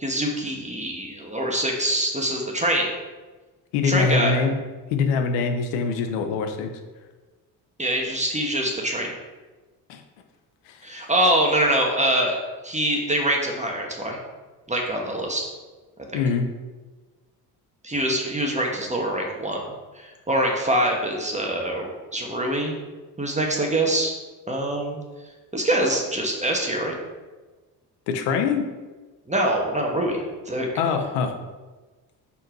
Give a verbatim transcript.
Kazuki lower six. This is the train. He didn't train have guy. a name. He didn't have a name. His name was just no lower six. Yeah, he's just he's just the train. Oh no no no. Uh, he they ranked him higher. That's why, like on the list, I think. Mm-hmm. He was he was ranked as lower rank one. Lower rank five is uh is Rui, who's next, I guess. Um, this guy's just S tier, right? The train? No, no, Rui. The, oh, huh.